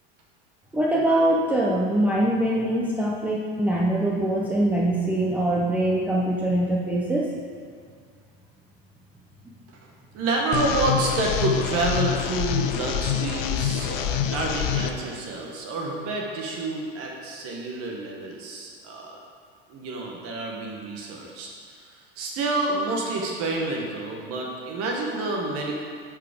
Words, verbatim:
What about uh, mind bending stuff like nanorobots in medicine or brain computer interfaces? Nanorobots that could travel through bloodstreams, uh, target cancer cells, or repair tissue at cellular levels, uh, you know, that are being researched. Still mostly experimental, but imagine the medical